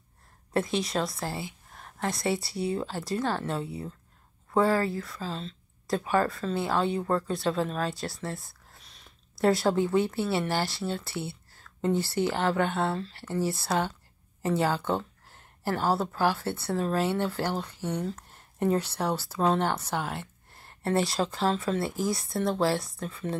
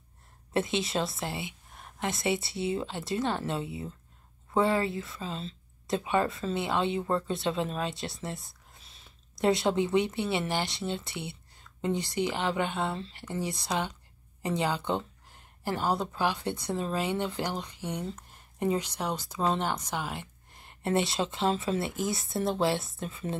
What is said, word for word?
But he shall say, I say to you, I do not know you. Where are you from? Depart from me, all you workers of unrighteousness. There shall be weeping and gnashing of teeth when you see Abraham and Isaac and Jacob and all the prophets in the reign of Elohim and yourselves thrown outside. And they shall come from the east and the west and from the